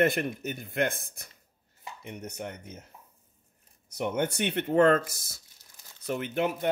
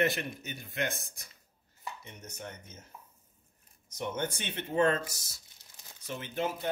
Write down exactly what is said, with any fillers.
I should invest in this idea. So let's see if it works. So we dump that.